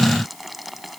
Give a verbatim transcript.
(no speech)